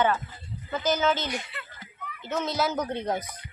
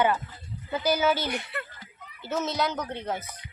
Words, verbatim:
ಮತ್ತೆ ಇಲ್ಲಿ ನೋಡಿ, ಇಲ್ಲಿ ಇದು ಮಿಲನ್ ಬುಗ್ರಿ ಗಾಯ್ಸ್.